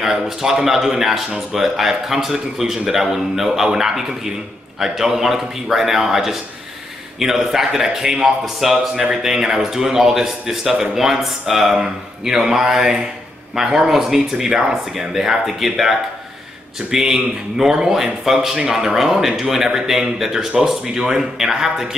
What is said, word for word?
I was talking about doing nationals, but I have come to the conclusion that I will no, I will not be competing. I don't want to compete right now. I just, you know, the fact that I came off the subs and everything, and I was doing all this this stuff at once. Um, you know, my my hormones need to be balanced again. They have to get back to being normal and functioning on their own and doing everything that they're supposed to be doing. And I have to get